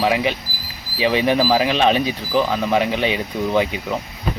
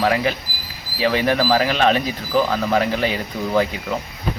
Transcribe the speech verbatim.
மரங்கள் எந்தெந்த மரங்கள்லாம் அழிஞ்சிட்ருக்கோ அந்த மரங்கள்லாம் எடுத்து உருவாக்கியிருக்கிறோம்.